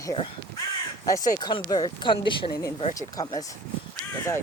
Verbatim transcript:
here. I say convert, condition in inverted commas, because I